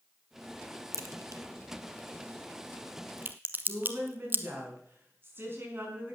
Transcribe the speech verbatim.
Suleiman bin Daud, sitting under the